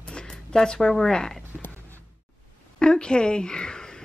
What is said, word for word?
that's where we're at. Okay,